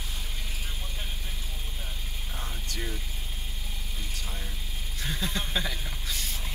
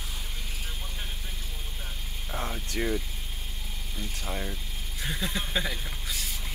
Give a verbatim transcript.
Oh, dude. I'm tired. I know.